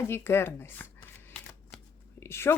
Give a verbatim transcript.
Кернес. Що